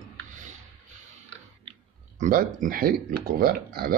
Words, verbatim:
من بعد نحي لو كوفر على